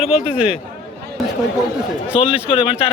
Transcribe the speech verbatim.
বলতেছে চল্লিশ করে মানে চার